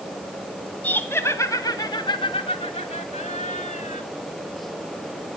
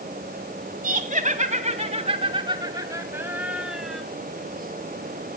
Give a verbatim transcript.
(no speech)